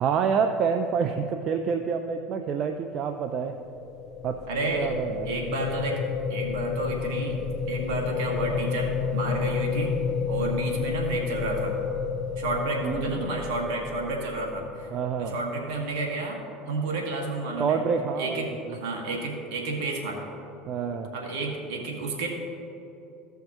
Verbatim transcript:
हाँ यार, pen fight तो खेल खेल के हमने इतना खेला है कि क्या बताएं। हद अरे से ज्यादा यार। एक बार तो देख, एक बार तो इतनी एक बार तो क्या हुआ, टीचर बाहर गई हुई थी और बीच में ना ब्रेक चल रहा था। शॉर्ट ब्रेक होता है ना तुम्हारे, शॉर्ट ब्रेक शॉर्ट ब्रेक चल रहा था। हाँ तो शॉर्ट हाँ। ब्रेक में हमने क्या किया, हम पूरे क्लासरूम वालों ने शॉर्ट ब्रेक, हाँ। एक एक हाँ एक एक एक एक पेज फाड़ा। हाँ अब एक एक एक उसके